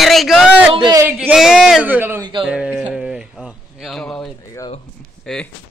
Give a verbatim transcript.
Very good! Yes! Ikaw, ikaw, ikaw. Oh. Ikaw, ikaw. Eh.